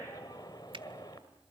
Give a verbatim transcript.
(no speech)